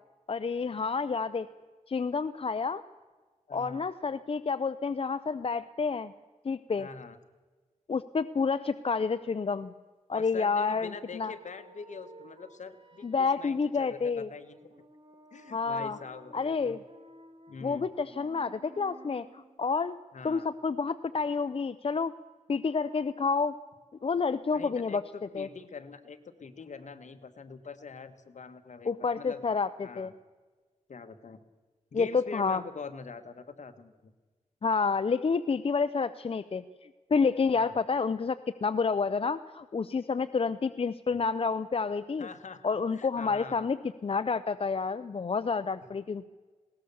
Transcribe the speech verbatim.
अरे हाँ याद है। चिंगम खाया। हाँ और हाँ ना सर के क्या बोलते हैं, जहां सर बैठते हैं सीट पे, हाँ हाँ। उस पे पूरा चिपका देता च्युइंगम। और अरे सर ने भी यार बिना कितना। देखे बैठ भी गया उस पे, मतलब सर भी किस बैठ माइंड भी से चल गए रहे थे। थे बताइए। भाई हाँ। साहब अरे मतलब। वो भी हम्म। टशन में आते थे क्लास में। और तुम हाँ सबको बहुत पिटाई होगी, चलो पीटी करके दिखाओ। वो लड़कियों को भाई, भी तो नहीं एक तो बख्शते थे। पीटी करना, एक तो पीटी करना नहीं पसंद, ऊपर से हर सुबह मतलब एक बार ऊपर से मतलब। सर आते हाँ, थे। क्या बताएं। ये तो गेम्स पीरियड था। में हमको बहुत मजा आता था, पता है तुमको। हाँ लेकिन ये पीटी वाले सर अच्छे नहीं थे। फिर लेकिन यार हाँ पता है उनके साथ कितना बुरा हुआ था ना। उसी समय तुरंत ही प्रिंसिपल मैम राउंड पे आ गई थी। हाँ हाँ और उनको हमारे हाँ सामने कितना डांटा था यार, बहुत ज्यादा डांट पड़ी थी उनको।